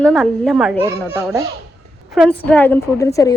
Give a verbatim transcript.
ഇന്ന് നല്ല മഴയായിരുന്നു കേട്ടോ അവിടെ. ഫ്രണ്ട്സ്, ഡ്രാഗൺ ഫ്രൂട്ടിന് ചെറിയ